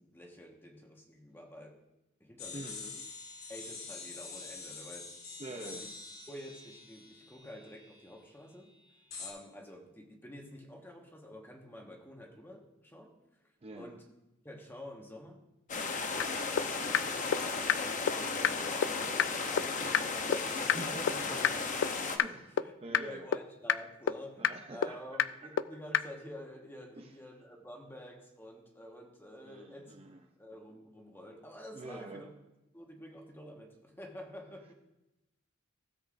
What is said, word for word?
lächelnd den Touristen gegenüber, weil Hintergrund hatet halt jeder ohne Ende, ne? Weil ja, ja. Ich, oh jetzt, ich, ich gucke halt direkt auf die Hauptstraße. Ähm, also die, ich bin jetzt nicht auf der Hauptstraße, aber kann von meinem Balkon halt drüber schauen. Ja. Und ich halt schaue im Sommer. Die ganze Zeit hier in ihren Bumbags und, und äh, Ätzen äh, rum, rumrollt. Aber das ist ja, ja. So, die bringen auch die Dollar mit.